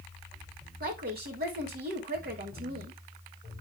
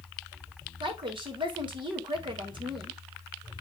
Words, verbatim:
Likely she'd listen to you quicker than to me.